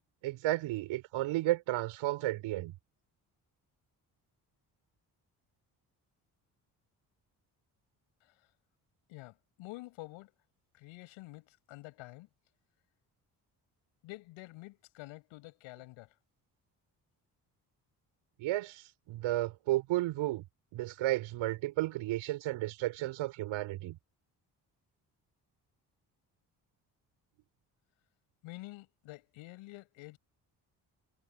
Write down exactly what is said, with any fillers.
Exactly. It only get transforms at the end. Yeah, moving forward, creation myths and the time. Did their myths connect to the calendar? Yes, the Popol Vuh describes multiple creations and destructions of humanity. Meaning the earlier age